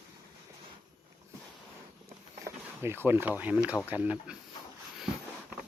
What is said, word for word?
ไปคนเขาให้มันเข้ากันนะ